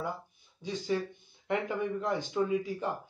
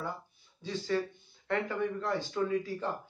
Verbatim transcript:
जिससे एंटमीबा हिस्टोनिटिका